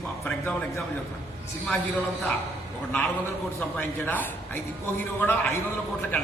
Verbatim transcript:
for example example చెప్తాను, cinema హీరోలంతా ఒక నాలుగు వందల కోట్లు సంపాదించాడా, అయితే ఇంకో హీరో కూడా ఐదు వందల కోట్లకి